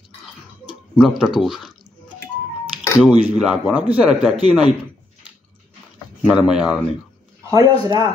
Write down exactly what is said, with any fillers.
Laktatós. Jó ízvilág van. Aki szereti a kínait, merem ajánlani. Hajaz rá!